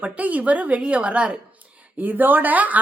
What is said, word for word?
பட்டு இவரு வெளியே வர்றாரு. இதோட